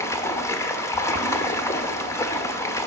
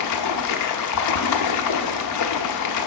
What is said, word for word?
(no speech)